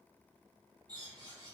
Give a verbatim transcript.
(no speech)